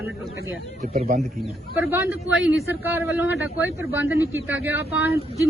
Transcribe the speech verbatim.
ਟੁੱਟ ਗਿਆ ਤੇ ਪ੍ਰਬੰਧ ਕੀ ਹੈ? ਪ੍ਰਬੰਧ ਕੋਈ ਨਹੀਂ, ਸਰਕਾਰ ਵੱਲੋਂ ਸਾਡਾ ਕੋਈ ਪ੍ਰਬੰਧ ਨਹੀਂ ਕੀਤਾ ਗਿਆ। ਆਪਾਂ